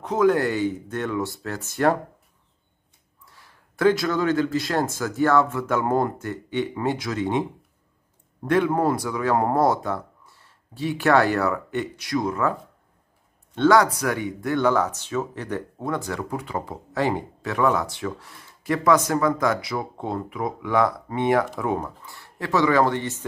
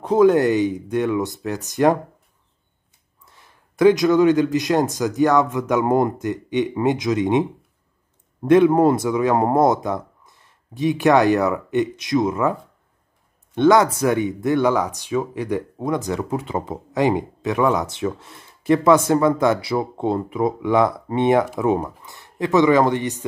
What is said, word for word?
Colei dello Spezia, tre giocatori del Vicenza, Diav, Dalmonte e Meggiorini. Del Monza troviamo Mota, Ghikayer e Ciurra. Lazzari della Lazio, ed è uno a zero purtroppo, ahimè, per la Lazio, che passa in vantaggio contro la mia Roma. E poi troviamo degli